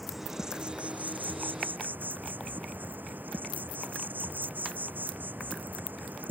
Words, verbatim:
(no speech)